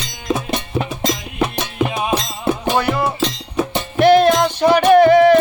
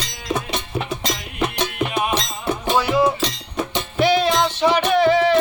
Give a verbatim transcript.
(no speech)